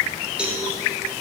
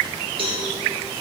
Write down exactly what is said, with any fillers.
(no speech)